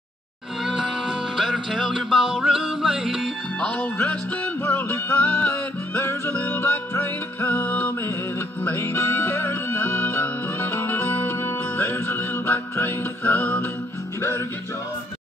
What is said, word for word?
You better tell your ballroom lady, all dressed in worldly pride, there's a little black train a-comin', it may be here tonight. There's a little black train a-comin', you better get your...